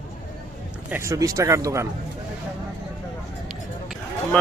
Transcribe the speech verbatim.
একশো বিশ টাকার দোকান।